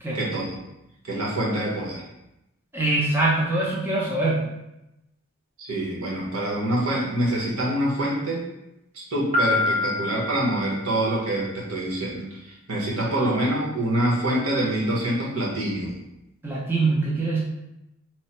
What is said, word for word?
que ¿Qué? todo, que es la fuente de poder. Exacto, todo eso quiero saber. Sí, bueno, para una fuente, necesitas una fuente súper espectacular para mover todo lo que te estoy diciendo. Necesitas por lo menos una fuente de mil doscientos platinium. Platinum, ¿qué quieres?